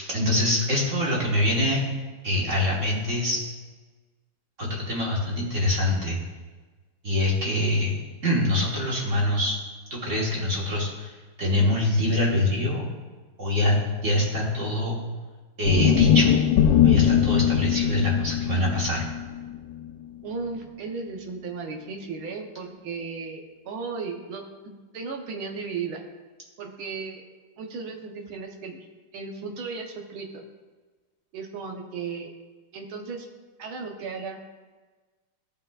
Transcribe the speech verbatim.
Entonces, esto lo que me viene eh, a la mente es otro tema bastante interesante, y es que nosotros los humanos, ¿tú crees que nosotros tenemos libre albedrío o ya, ya está todo eh, dicho, o ya está todo establecido de las cosas que van a pasar? Uf, ese sí es un tema difícil, ¿eh? Porque hoy no tengo opinión dividida, porque muchas veces dicen es que el, el futuro ya está escrito y es como de que entonces haga lo que haga,